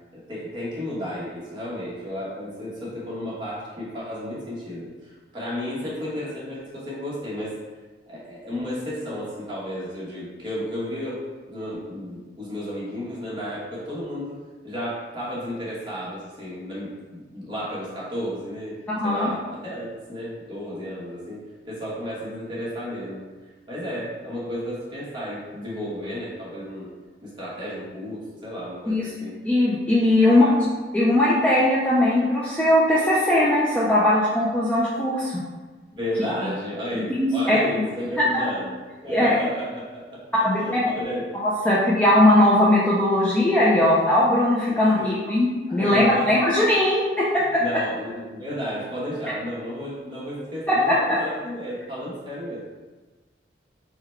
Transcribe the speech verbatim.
Tem, tem que mudar isso, realmente. Eu, você você tocou numa parte que faz muito sentido. Pra mim, sempre foi interessante, mas que eu sempre gostei, mas é, é uma exceção, assim, talvez, eu digo. Porque eu, eu vi no- os meus amiguinhos, né, na época, todo mundo já tava desinteressado, assim, na- lá pelos catorze, né? Sei lá, Aham. até antes, né? doze anos, assim, o pessoal começa a desinteressar mesmo. Mas é, é uma coisa a se pensar em desenvolver, né? Talvez um, uma estratégia, um curso, sei lá, uma coisa Isso. assim. E, e, uma, e uma ideia também para o seu T C C, né? Seu trabalho de conclusão de curso. Que, Verdade. Aí, que olha é, aí, você me ajudando. é saber, Olha aí. nossa, criar uma nova metodologia aí, ó. Tá o Bruno ficando rico, hein? Me Aí, lembra, ó. lembra de mim. Não, verdade, pode deixar. Não, não vou, não vou esquecer. Deixa eu te falar que não é. Falando sério mesmo.